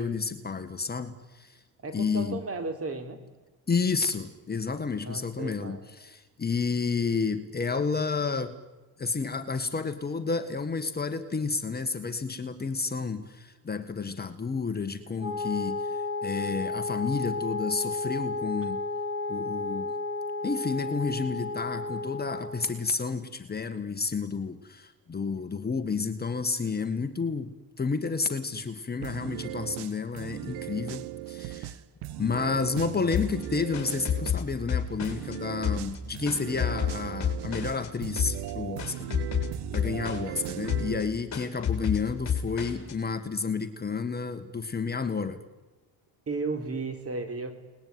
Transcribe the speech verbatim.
Eunice Paiva, sabe? É com o Celton Mello esse aí, né? Isso, exatamente, com o Celton Mello. E ela, assim, a, a história toda é uma história tensa, né? Você vai sentindo a tensão da época da ditadura, de como que é, a família toda sofreu com o, o, enfim, né, com o regime militar, com toda a perseguição que tiveram em cima do, do, do Rubens. Então, assim, é muito, foi muito interessante assistir o filme, realmente a atuação dela é incrível. Mas uma polêmica que teve, eu não sei se vocês estão sabendo, né? A polêmica da, de quem seria a, a melhor atriz pro Oscar, para ganhar o Oscar, né? E aí quem acabou ganhando foi uma atriz americana do filme Anora. Eu vi isso aí, eu